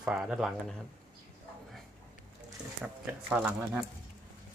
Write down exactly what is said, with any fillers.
ฝาด้านหลังกันนะครับครับแกะฝาหลังแล้วนะครับ